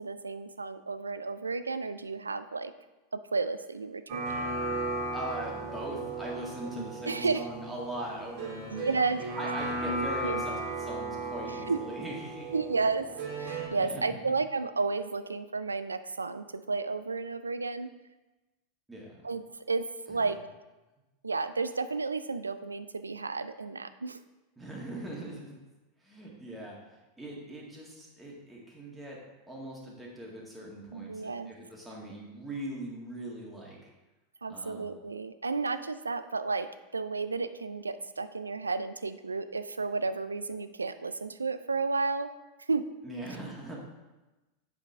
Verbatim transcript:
to the same song over and over again, or do you have like a playlist that you return to? Uh, both. I listen to the same song a lot over and over again. Yes. I, I can get very obsessed with songs quite easily. Yes. Yes. I feel like I'm always looking for my next song to play over and over again. Yeah. It's it's like yeah, there's definitely some dopamine to be had in that. Yeah, it it just it, it can get almost addictive at certain points if, if it's Yes. a song that you really really like. Um, Absolutely. And not just that, but like the way that it can get stuck in your head and take root if for whatever reason you can't listen to it for a while. yeah.